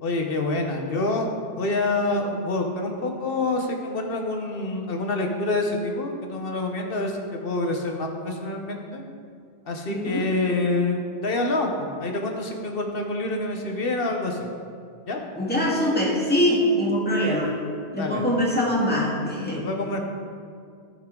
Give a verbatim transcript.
Oye, qué buena. Yo voy a, voy a buscar un poco, si es que encuentro algún, alguna lectura de ese tipo que tú me recomiendas, a ver si es que puedo crecer más profesionalmente. Así que de ahí hablamos, po. Ahí te cuento si es que encuentro algún libro que me sirviera o algo así. ¿Ya? Ya, súper, sí, ningún problema. Después Dale. conversamos más. Después conver-